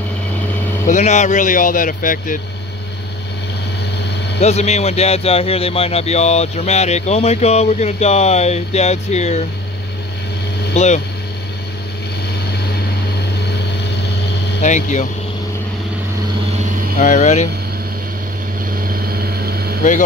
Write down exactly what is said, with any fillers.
but they're not really all that affected. Doesn't mean when Dad's out here they might not be all dramatic. Oh my God, we're gonna die. Dad's here. Blue. Thank you. All right, ready? Ready to go.